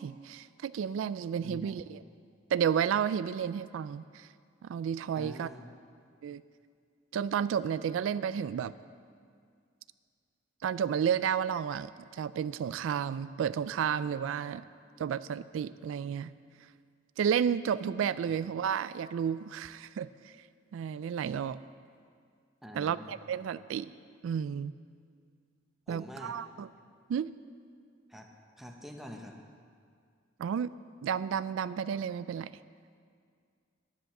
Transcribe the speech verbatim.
ถ้าเกมแรกน่าจะเป็น Heavy Rain แต่เดี๋ยวไว้เล่า Heavy Rain ให้ฟัง เอา Detroit ก่อน อา เออ จนตอนจบเนี่ยเจนก็เล่นไปถึงแบบ ตอนจบมันเลือกได้ว่าเราอะจะเป็นสงคราม เปิดสงครามหรือว่าจบแบบสันติ อะไรเงี้ย จะเล่นจบทุกแบบเลย เพราะว่าอยากรู้ ใช่ เล่นหลายรอบ อแต่รอบแรกา เล่นสันติ อืม ผแล้วมอก็ ะ หือ? ครับ ครับ เจนก่อนเลยครับ อ๋อ ดำ ดำ ดำไปได้เลยไม่เป็นไร